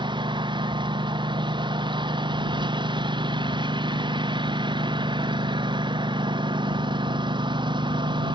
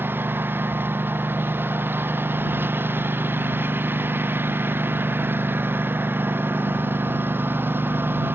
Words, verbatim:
(no speech)